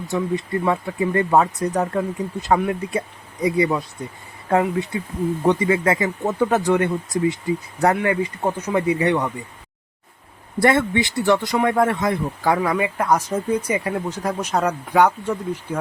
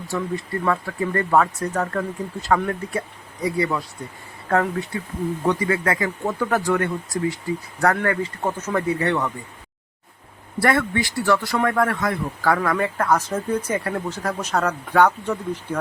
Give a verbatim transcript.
জল বৃষ্টির মাত্রা কেমনে বাড়ছে, যার কারণে কিন্তু সামনের দিকে এগিয়ে বসছে। কারণ বৃষ্টির গতিবেগ দেখেন কতটা জোরে হচ্ছে বৃষ্টি, জানি না বৃষ্টি কত সময় দীর্ঘায়ু হবে। যাই হোক, বৃষ্টি যত সময় পারে হয় হোক, কারণ আমি একটা আশ্রয় পেয়েছি, এখানে বসে থাকবো সারা রাত। যদি বৃষ্টি হয়